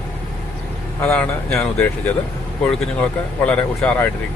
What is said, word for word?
അതാണ് ഞാൻ ഉദ്ദേശിച്ചത്. കോഴിക്കുഞ്ഞുങ്ങളൊക്കെ വളരെ ഉഷാറായിട്ടിരിക്കും.